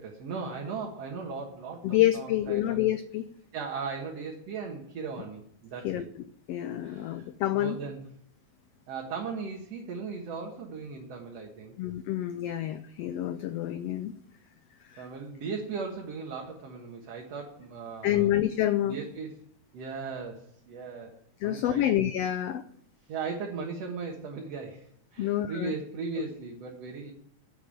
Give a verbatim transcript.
Yes. No, I know, I know lot, lot of songs. D S P, you I know know. D S P? Yeah, I know D S P and Kiravani. That's it. Kiran. Yeah. More Taman. than uh, Taman is he Telugu is also doing in Tamil, I think. Mm-mm, yeah, yeah. He's also going in. Tamil D S P also doing a lot of Tamil movies. I thought And uh, Mani Sharma. D S P is yes, yes. So, Mani, so I many. Yeah. yeah, I thought Mani Sharma is Tamil guy No, no. previous previously, but very.